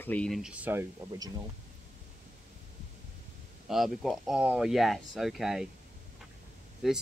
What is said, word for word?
clean and just so original. Uh, we've got, oh yes, okay.